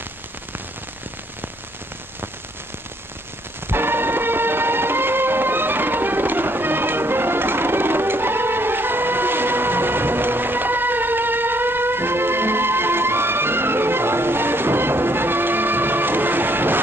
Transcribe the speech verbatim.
(no speech)